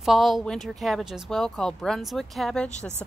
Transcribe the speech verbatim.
fall winter cabbage as well, called Brunswick cabbage. That's